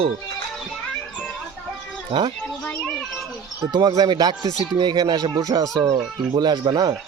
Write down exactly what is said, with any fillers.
হ্যাঁ তো তোমাকে যে আমি ডাকতেছি তুমি এখানে এসে বসে আছো, তুমি বলে আসবে না?